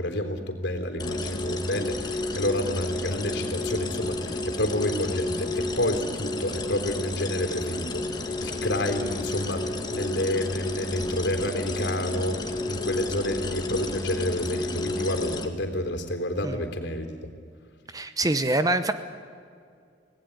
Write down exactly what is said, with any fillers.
fotografia molto bella, le immagini sono belle e loro hanno una grande recitazione, insomma è proprio coinvolgente. E poi su tutto è proprio il mio genere preferito, il crime, insomma nell'entroterra americano, in quelle zone lì è proprio il mio genere preferito, quindi guarda, sono contento che te la stai guardando perché ne eviti. Sì, sì, eh, ma infatti